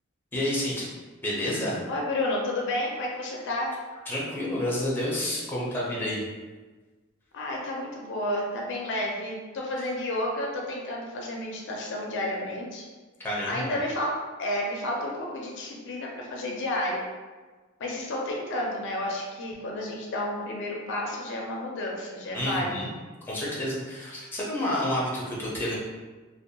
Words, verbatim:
E aí, Cintia, beleza? Oi, Bruno, tudo bem? Como é que você tá? Tranquilo, graças a Deus. Como tá a vida aí? Ai, tá muito boa, tá bem leve. Tô fazendo yoga, tô tentando fazer meditação diariamente. Ainda Caramba. me falta, é, me falta um pouco de disciplina para fazer diário, mas estou tentando, né? Eu acho que quando a gente dá um primeiro passo já é uma mudança, já é válido. Uhum, com certeza. Sabe uma- um hábito que eu tô tendo?